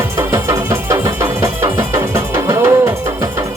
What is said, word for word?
(no speech)